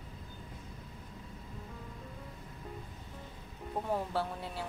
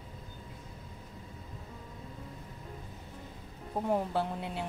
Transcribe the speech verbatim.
Kung mo bangunin yung